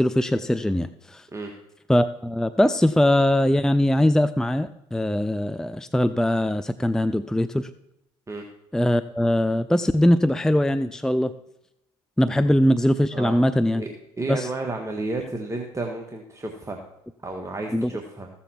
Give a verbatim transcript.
اوفيشال سيرجن يعني. فبس فيعني عايز اقف معاه آه، اشتغل بقى سكند هاند اوبريتور. بس الدنيا بتبقى حلوه يعني ان شاء الله. انا بحب الماكسيلوفيشال اه عامه يعني. ايه ايه بس انواع العمليات اللي انت ممكن تشوفها او عايز بص تشوفها؟